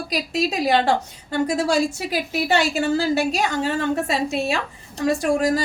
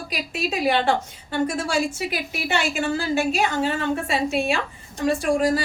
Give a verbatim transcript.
കെട്ടിയിട്ടില്ല കേട്ടോ. നമുക്കിത് വലിച്ച് കെട്ടിയിട്ട് അയക്കണം എന്നുണ്ടെങ്കിൽ അങ്ങനെ നമുക്ക് സെൻഡ് ചെയ്യാം. നമ്മൾ സ്റ്റോറിൽ നിന്ന്